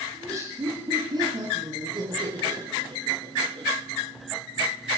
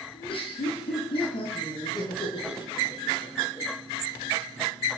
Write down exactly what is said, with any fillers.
(no speech)